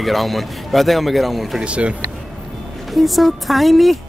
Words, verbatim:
Get on one, but I think I'm gonna get on one pretty soon. He's so tiny.